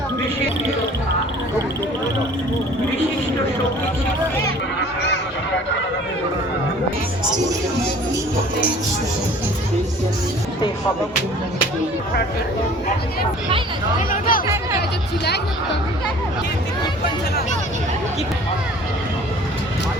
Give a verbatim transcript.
বিশিষ্ট বিশিষ্ট সঙ্গীত শিল্পী